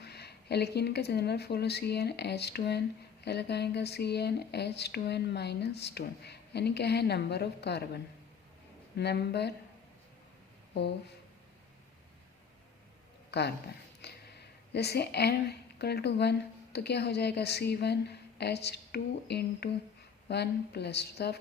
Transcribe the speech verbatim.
Alkene का general formula C N H two N, alkyne का C N H two N minus two, यानी क्या है number of carbon, number of carbon. जैसे n equal to one तो क्या हो जाएगा सी one H two into one plus two, तो आप